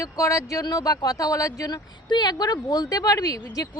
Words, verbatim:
করার জন্য বা কথা বলার জন্য তুই একবারও বলতে পারবি যে